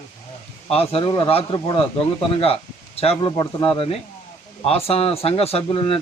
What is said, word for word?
ఆ చెరువులో రాత్రిపూట దొంగతనంగా చేపలు పడుతున్నారని ఆ సంఘ సభ్యులు